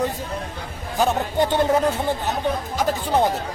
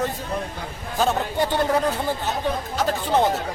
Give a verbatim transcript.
sir আমরা কত বল রানের সামনে আমাদের হাতে কিছু না আমাদের